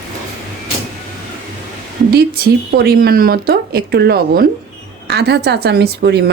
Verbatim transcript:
দিচ্ছি পরিমাণ মতো একটু লবণ, আধা চা চামচ পরিমাণ